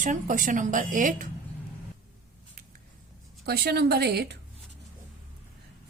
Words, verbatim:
Question number eight. Question number eight.